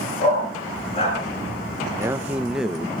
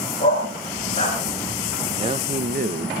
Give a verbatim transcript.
Now he knew